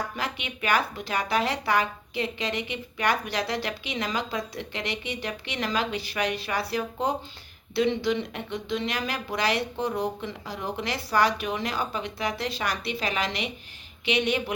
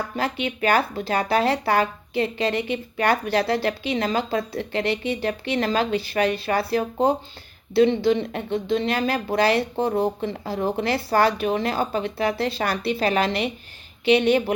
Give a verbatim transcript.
आत्मा की प्यास बुझाता है ताकि करे की प्यास बुझाता है जबकि नमक करे की जबकि नमक विश्वासियों को दुन, दुन, दुनिया में बुराई को रोक रोकने, स्वाद जोड़ने और पवित्रता से शांति फैलाने के लिए